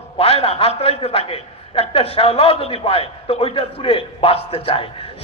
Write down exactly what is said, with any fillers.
পায় না, হাতড়াইতে থাকে। একটা শ্যাওলাও যদি পায় তো ওইটা পুরে বাঁচতে চায়।